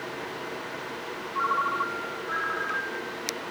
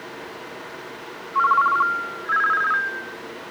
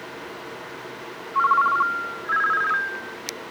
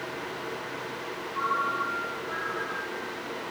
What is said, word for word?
(no speech)